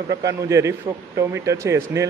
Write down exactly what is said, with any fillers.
પ્રકારનું જે રિફ્રેક્ટોમીટર છે સ્નેલ